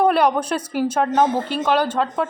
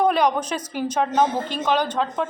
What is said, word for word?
হলে অবশ্যই স্ক্রিনশট নাও, বুকিং করো ঝটপট।